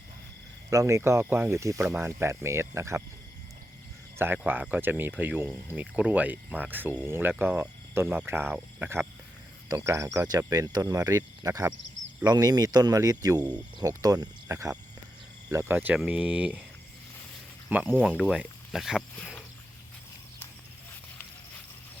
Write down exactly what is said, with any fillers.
ร่องนี้ก็กว้างอยู่ที่ประมาณแปดเมตรนะครับซ้ายขวาก็จะมีพยุงมีกล้วยหมากสูงแล้วก็ต้นมะพร้าวนะครับตรงกลางก็จะเป็นต้นมะริดนะครับร่องนี้มีต้นมะริดอยู่หกต้นนะครับแล้วก็จะมีมะม่วงด้วยนะครับ